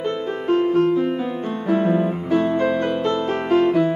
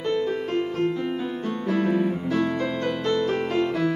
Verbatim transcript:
(no speech)